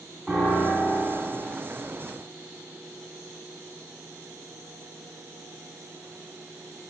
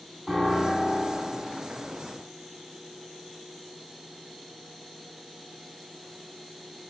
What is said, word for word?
(no speech)